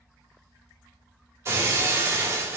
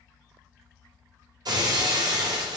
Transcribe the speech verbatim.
(no speech)